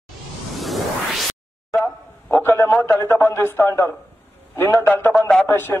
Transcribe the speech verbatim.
ఒకళ్ళేమో దళిత బంధు ఇస్తా అంటారు. నిన్న దళిత బంధు ఆపేసి